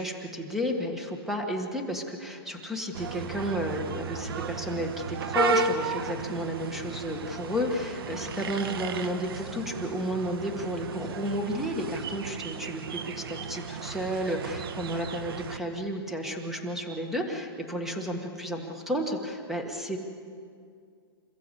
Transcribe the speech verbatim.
je peux t'aider, bah, il faut pas hésiter parce que surtout si tu es quelqu'un, heu, c'est des personnes avec qui tu es proche, tu aurais fait exactement la même chose, heu, pour eux. Heu, si tu as pas envie de leur demander pour tout, tu peux au moins demander pour les gros mobiliers. Les cartons, tu te tu les fais petit à petit toute seule, heu, pendant la période de préavis où tu es à chevauchement sur les deux. Et pour les choses un peu plus importantes, bah, c'est